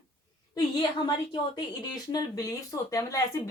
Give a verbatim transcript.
तो ये हमारी क्या होते हैं, इरेशनल बिलीव्स होते हैं, मतलब ऐसे